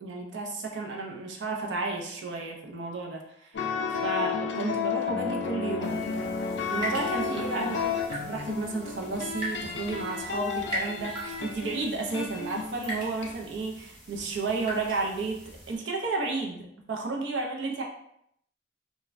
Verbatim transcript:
يعني بتاع السكن أنا مش هاعرف أتعايش شوية في الموضوع ده، فكنت باروح وباجي كل يوم. الموضوع كان فيه إيه بقى، براحتك مثلًا تخلّصي، تخرجي مع أصحابِك الكلام ده، أنتِ بعيد أساسًا، عارفة اللي هو مثلًا إيه، مش شوية وراجعة البيت، أنتِ كده، كده بعيد، فاخرجي واعملي اللي أنتِ